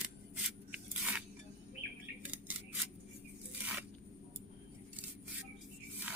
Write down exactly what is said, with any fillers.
(no speech)